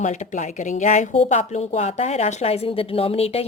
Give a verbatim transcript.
Multiply करेंगे। I hope आप लोगों को आता है रैशनलाइजिंग द डिनोमिनेटर।